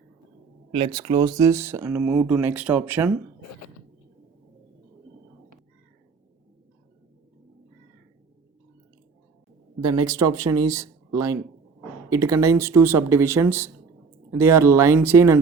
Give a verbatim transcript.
Let's close this and move to next option. The next option is line. It contains two subdivisions. They are line chain and